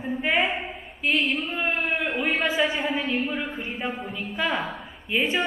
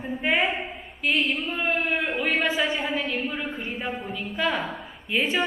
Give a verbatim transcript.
근데 이 인물, 오이 마사지 하는 인물을 그리다 보니까 예전